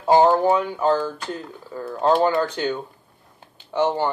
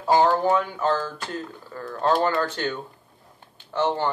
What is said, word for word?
R one, R two, or R one, R two, L one.